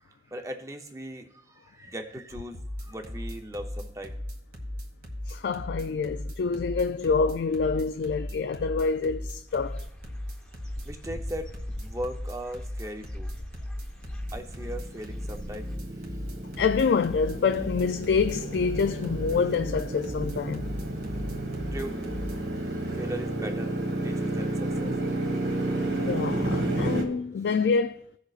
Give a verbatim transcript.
But at least we get to choose what we love sometime. Yes, choosing a job you love is lucky, otherwise, it's tough. Mistakes at work are scary too. I fear failing sometime. Everyone does, but mistakes teach us more than success sometimes. True, failure is better teacher than success. Yeah. And when we are